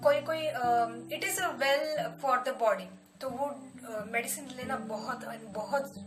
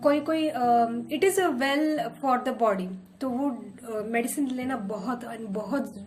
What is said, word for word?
कोई कोई it is a well for the body, तो वो मेडिसिन uh, लेना बहुत बहुत